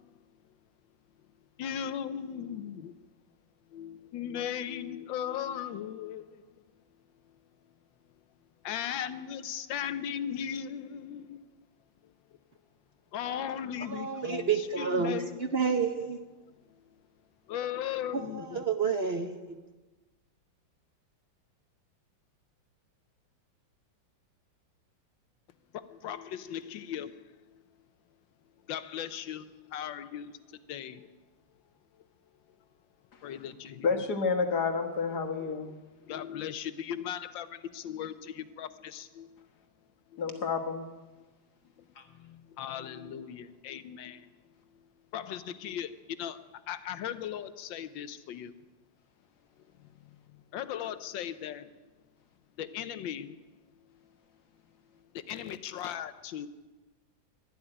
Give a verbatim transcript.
You made a way, and we're standing here only because, only because you made a way. Prophetess Nakia, God bless you. How are you today? Pray that you bless you, man of God. I'm good. How are you? God bless you. Do you mind if I release a word to you, prophetess? No problem. Hallelujah. Amen. Prophetess Nakia, you know, I, I heard the Lord say this for you. I heard the Lord say that the enemy, the enemy tried to